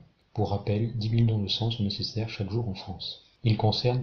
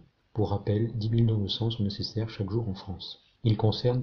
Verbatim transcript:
Pour rappel, dix millions de sang sont nécessaires chaque jour en France. Ils concernent